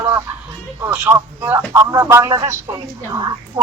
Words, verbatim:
আমরা বাংলাদেশকে